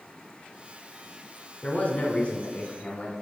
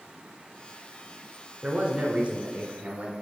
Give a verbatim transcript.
There was no reason that Abraham went